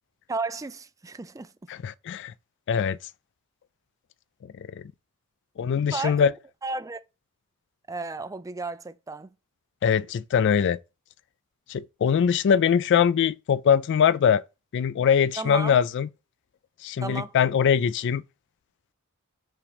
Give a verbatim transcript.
Kaşif. Evet. Ee, Onun Süper, çok dışında güzel bir e, hobi gerçekten. evet cidden öyle. Şey, onun dışında benim şu an bir toplantım var da benim oraya yetişmem Tamam, lazım. Şimdilik tamam. ben oraya geçeyim.